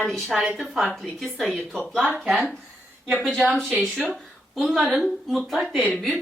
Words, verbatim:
Yani işareti farklı iki sayıyı toplarken yapacağım şey şu. Bunların mutlak değeri büyük